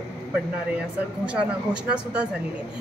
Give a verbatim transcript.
पडणार आहे असं घोषणा घोषणा सुद्धा झालेली आहे.